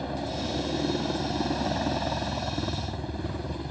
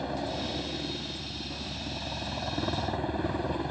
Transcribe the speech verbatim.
(no speech)